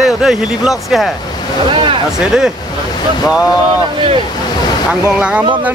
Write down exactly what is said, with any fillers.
Đây đây Hili Vlogs cái hè. À, sẽ đi. Và ăn bông làng ăn bông